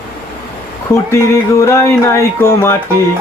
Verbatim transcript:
খুঁটির গুড়াই নাই কো মাটি।